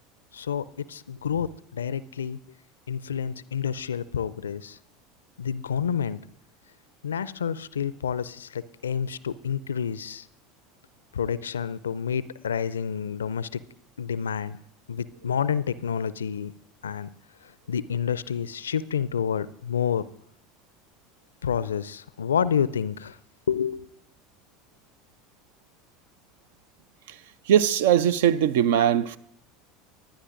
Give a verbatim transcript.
So its growth directly influence industrial progress. The government national steel policies like aims to increase production to meet rising domestic demand with modern technology, and the industry is shifting toward more process. What do you think? Yes, as you said, the demand